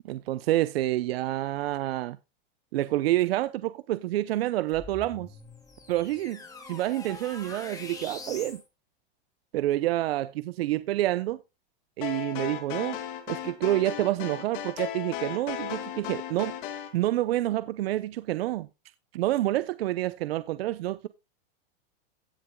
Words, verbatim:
Entonces eh, ya le colgué y yo dije, ah, no te preocupes, tú sigue chambeando, al rato hablamos. Pero así, sin, sin malas intenciones ni nada, así dije, ah, está bien. Pero ella quiso seguir peleando y me dijo, no, es que creo que ya te vas a enojar porque ya te dije que no. Y yo dije, no, no me voy a enojar porque me hayas dicho que no. No me molesta que me digas que no, al contrario, si no,